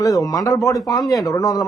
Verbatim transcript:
లేదు mandal body form చేయండి రెండు వందల